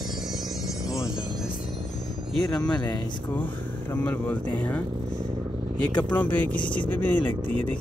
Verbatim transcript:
बहुत ज़बरदस्त। ये रम्मल है, इसको रम्मल बोलते हैं। हाँ, ये कपड़ों पे किसी चीज़ पे भी नहीं लगती। ये देखिए।